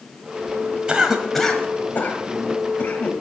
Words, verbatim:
(no speech)